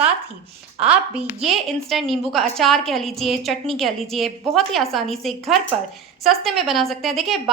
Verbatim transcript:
साथ ही आप भी ये इंस्टेंट नींबू का अचार कह लीजिए, चटनी कह लीजिए, बहुत ही आसानी से घर पर सस्ते में बना सकते हैं। देखिए